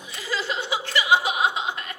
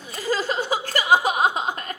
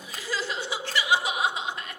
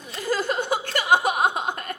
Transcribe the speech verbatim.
(no speech)